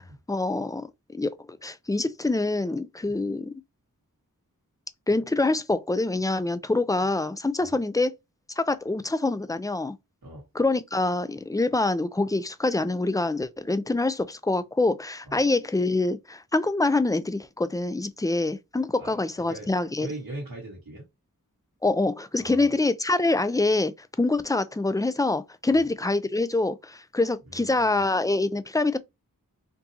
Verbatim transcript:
어 여 이집트는 그 렌트를 할 수가 없거든. 왜냐하면 도로가 삼 차선인데 차가 오 차선으로 다녀. 어. 그러니까 일반 거기에 익숙하지 않은 우리가 인제 렌트는 할 수 없을 것 같고 어. 아예 그 한국말 하는 애들이 있거든. 이집트에 한국어 아 과가 있어 가지고 그러니까 대학에. 여행 여행 가이드 느낌이야? 어어. 그래서 아. 걔네들이 차를 아예 봉고차 같은 거를 해서 걔네들이 가이드를 해 줘. 그래서 음. 기자에 있는 피라미드